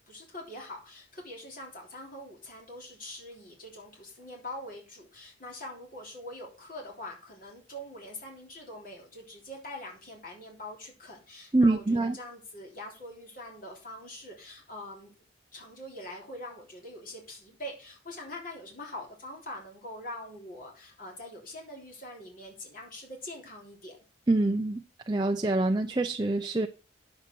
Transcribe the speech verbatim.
不是特别好，特别是像早餐和午餐都是吃以这种吐司面包为主。那像如果是我有课的话，可能中午连三明治都没有，就直接带两片白面包去啃。那我觉得这样子压缩预算的方式，嗯。长久以来会让我觉得有一些疲惫，我想看看有什么好的方法能够让我呃在有限的预算里面尽量吃得健康一点。嗯，了解了，那确实是